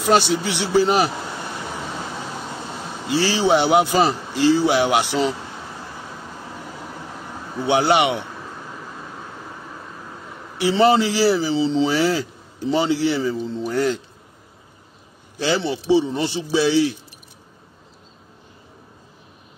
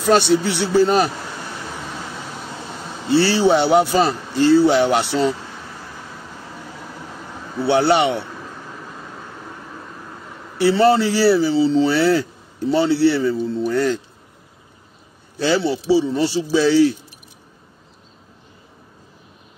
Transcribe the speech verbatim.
France musique maintenant. Il wa wa fan, il wa wa son. Voilà. Il m'en rien mais mon noin, il m'en rien mais mon noin. Eh mon poro non sou gbe yi.